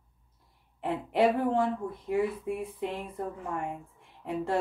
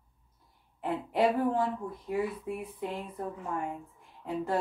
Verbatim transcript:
And everyone who hears these sayings of mine and does